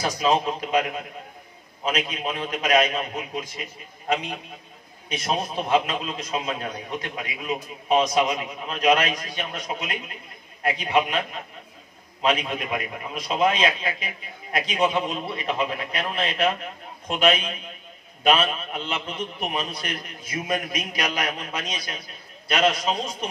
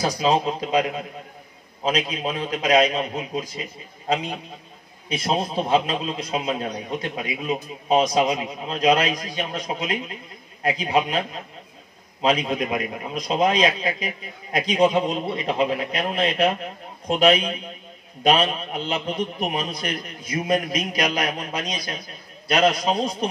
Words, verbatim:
বিশ্বাস নাও করতে পারেন, অনেকেই মনে হতে পারে আইমা ভুল করছে। আমি এই সমস্ত ভাবনাগুলোকে সম্মান জানাই, হতে পারে এগুলো হওয়া স্বাভাবিক। আমরা যারা এসেছি আমরা সকলেই একই ভাবনার মালিক হতে পারি না, আমরা সবাই একটাকে একই কথা বলবো এটা হবে না। কেননা এটা খোদাই দান, আল্লাহ প্রদত্ত মানুষের হিউম্যান বিংকে আল্লাহ এমন বানিয়েছেন যারা সমস্ত